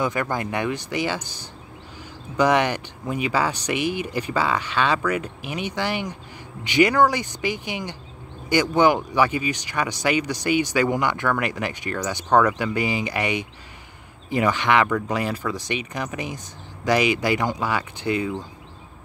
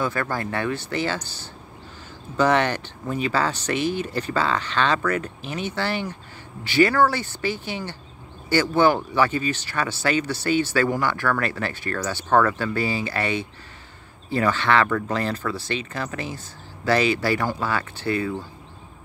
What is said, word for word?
if everybody knows this, but when you buy seed, if you buy a hybrid anything, generally speaking, it will, like if you try to save the seeds, they will not germinate the next year. That's part of them being a, you know, hybrid blend for the seed companies. They, they don't like to